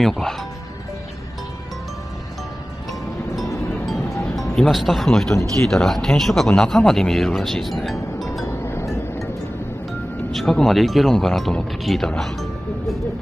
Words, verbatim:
見ようか。今スタッフの人に聞いたら天守閣中まで見えるらしいですね。近くまで行けるんかなと思って聞いたら